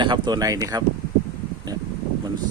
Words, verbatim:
นะครับตัวในนี่ครับเนี่ยมัน